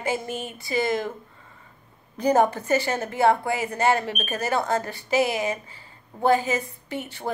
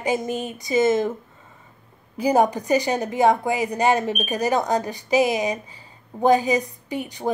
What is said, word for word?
they need to, you know, petition to be off Grey's Anatomy because they don't understand what his speech was